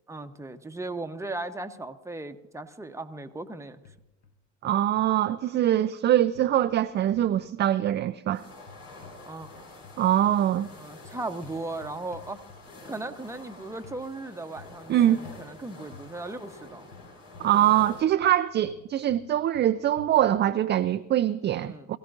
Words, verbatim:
嗯，对，就是我们这儿还加小费加税啊，美国可能也是。哦，就是所有之后加起来是五十刀一个人是吧？嗯哦，嗯，差不多。然后哦，可能可能你比如说周日的晚上去，嗯，可能更贵，比如说要六十刀。哦，就是他节就是周日周末的话就感觉贵一点。嗯。